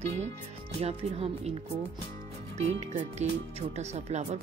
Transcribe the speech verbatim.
सकते हैं, या फिर हम इनको पेंट करके छोटा सा फ्लावर